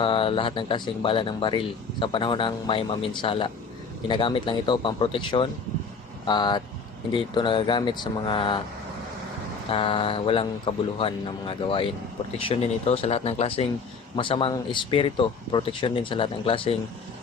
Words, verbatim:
Uh, lahat ng kasing bala ng baril sa panahon ng may maminsala. Ginagamit lang ito pang proteksyon at hindi ito nagagamit sa mga uh, walang kabuluhan ng mga gawain. Proteksyon din ito sa lahat ng klaseng masamang espiritu. Proteksyon din sa lahat ng klaseng